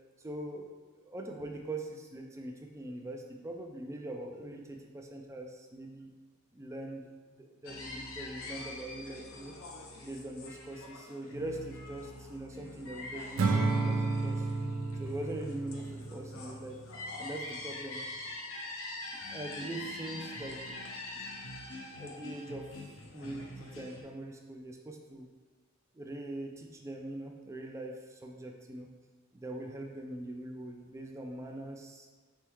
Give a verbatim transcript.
So out of all the courses, let's say we took in university, probably maybe about only thirty percent has maybe learned that we, that we learned about real life you know, based on those courses. So the rest is just you know something that we just do just because. So it wasn't really meaningful for us in real life, and that's the problem. I believe since like at the age of maybe kids are in primary school, you're supposed to re teach them, you know, real life subjects, you know, that will help them in the real world based on manners,